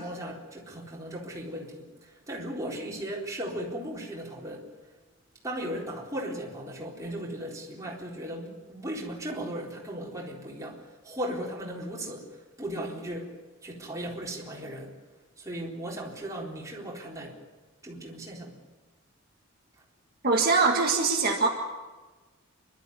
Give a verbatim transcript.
情况下，这可可能这不是一个问题。但如果是一些社会公共事件的讨论，当有人打破这个茧房的时候，别人就会觉得奇怪，就觉得为什么这么多人他跟我的观点不一样，或者说他们能如此步调一致去讨厌或者喜欢一个人。所以我想知道你是如何看待这种这种现象的。首先啊，这个信息茧房